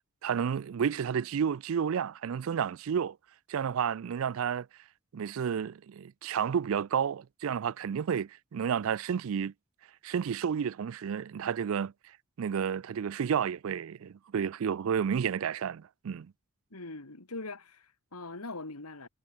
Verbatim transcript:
它能维持它的肌肉肌肉量，还能增长肌肉。这样的话，能让它每次呃强度比较高。这样的话，肯定会能让它身体身体受益的同时，它这个那个它这个睡觉也会会会有会有明显的改善的。嗯。嗯，就是，哦，那我明白了。